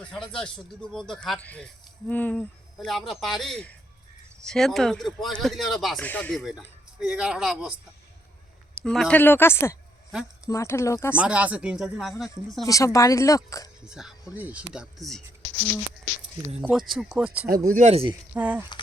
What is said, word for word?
সাড়ে চারশো দুটো পর্যন্ত খাটবে, তাহলে আমরা পারি? সে তো পয়সা দিলে ওরা বাসে তা দেবে না, এগারোটা অবস্থা। মাঠে লোক আছে? হ্যাঁ মাঠে লোক আছে, মাঠে আছে তিন চার দিন আছে না, কি সব বাড়ির লোক? কচু কচু বুঝতে পারছি। হ্যাঁ